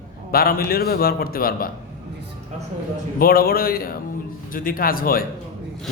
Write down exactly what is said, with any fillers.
বারো মিলিরও ব্যবহার করতে পারবা। বড় বড় যদি কাজ হয়